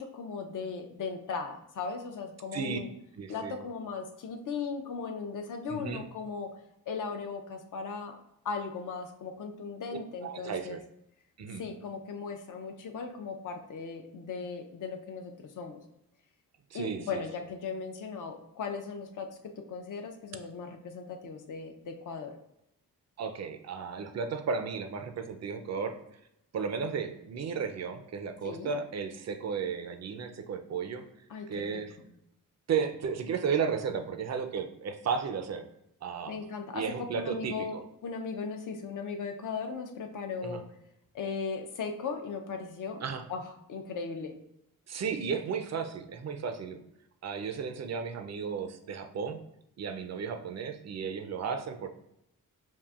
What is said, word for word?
como de, de entrada, ¿sabes? O sea, es como un Sí, sí, plato sí. como más chiquitín, como en un desayuno, Ujú. como el abrebocas para algo más como Un contundente. appetizer. Entonces, sí, Ujú. como que muestra mucho igual como parte de, de, de lo que nosotros somos. Sí, Y sí, bueno, ya sí. que yo he mencionado, ¿cuáles son los platos que tú consideras que son los más representativos de, de Ecuador? Okey, ah, los platos para mí, los más representativos de Ecuador, por lo menos de mi región, que es la costa, Sí. el seco de gallina, el seco de pollo, Ay, qué que es rico. te te si quieres te doy la receta, porque es algo que es fácil de hacer, Me ah, encanta. y es Hace un poco un plato amigo, típico. un amigo nos hizo, un amigo de Ecuador nos preparó Ajá, eh, seco y me pareció ajá. oh, increíble. Sí, y es muy fácil, es muy fácil. Ah, yo se lo he enseñado a mis amigos de Japón y a mi novio japonés, y ellos lo hacen por